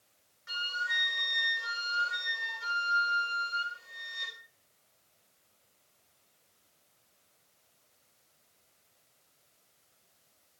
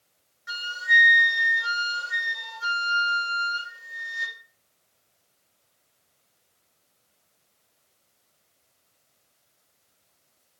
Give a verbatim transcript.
(no speech)